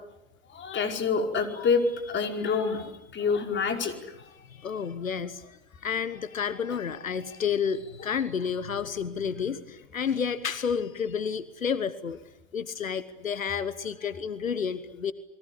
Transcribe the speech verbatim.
Cassiopeia in Rome, pure magic. Oh, yes. And the carbonara, I still can't believe how simple it is and yet so incredibly flavorful. It's like they have a secret ingredient